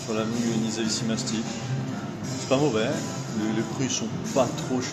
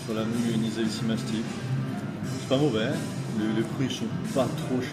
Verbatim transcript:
Sur l'avenue Nizelsi Mastic. C'est pas mauvais, les, les prix sont pas trop chers.